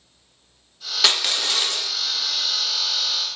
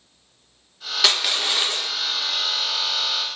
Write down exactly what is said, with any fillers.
(no speech)